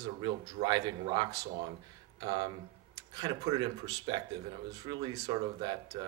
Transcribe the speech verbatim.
is a real driving rock song, um, kind of put it in perspective, and it was really sort of that uh,